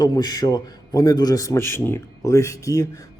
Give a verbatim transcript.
тому що вони дуже смачні, легкі,